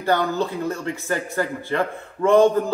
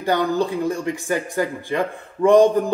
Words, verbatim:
down and looking at little big seg segments, yeah? Rather than